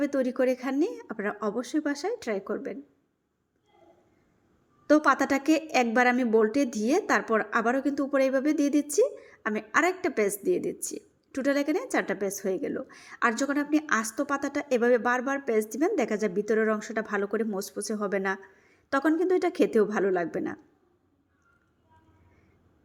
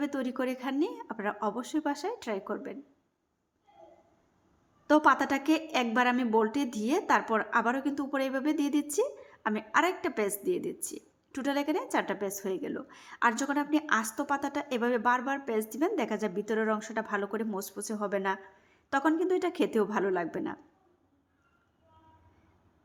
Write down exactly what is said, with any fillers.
তৈরি করে খাননি, আপনারা অবশ্যই বাসায় ট্রাই করবেন। তো পাতাটাকে একবার আমি বোল্টে দিয়ে তারপর আবারও কিন্তু উপরে এইভাবে দিয়ে দিচ্ছি। আমি আরেকটা পেস্ট দিয়ে দিচ্ছি। টোটাল এখানে চারটা পেস্ট হয়ে গেল। আর যখন আপনি আস্ত পাতাটা এভাবে বারবার পেস্ট দিবেন, দেখা যায় ভিতরের অংশটা ভালো করে মুচমুচে হবে না, তখন কিন্তু এটা খেতেও ভালো লাগবে না।